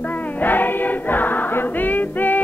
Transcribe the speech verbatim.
things. There you are. In these days.